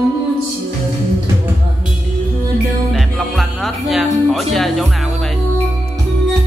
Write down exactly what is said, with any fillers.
Đẹp long lanh hết nha, khỏi chê chỗ nào quý vị.